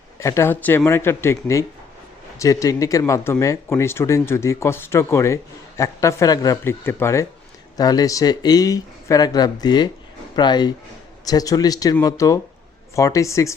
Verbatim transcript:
এটা হচ্ছে এমন একটা টেকনিক যে টেকনিকের মাধ্যমে কোনো স্টুডেন্ট যদি কষ্ট করে একটা প্যারাগ্রাফ লিখতে পারে তাহলে সে এই প্যারাগ্রাফ দিয়ে প্রায় ছেচল্লিশটির মতো ফর্টি সিক্স